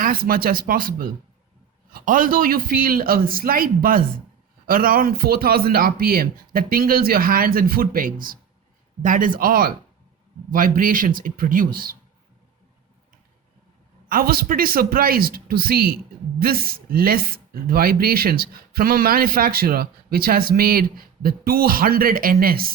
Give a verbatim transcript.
as much as possible. Although you feel a slight buzz around four thousand R P M that tingles your hands and foot pegs, that is all vibrations it produces. I was pretty surprised to see this less vibrations from a manufacturer which has made the two hundred N S.